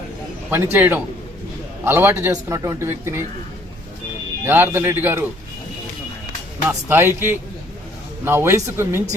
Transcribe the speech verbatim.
పనిచేయడం అలవాటు చేసుకున్నటువంటి వ్యక్తిని. జనార్దన్ రెడ్డి గారు నా స్థాయికి, నా వయసుకు మించి